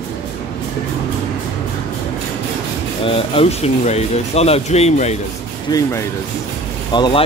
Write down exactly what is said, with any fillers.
Uh, Ocean Raiders. Oh no, Dream Raiders. Dream Raiders. Oh, the light.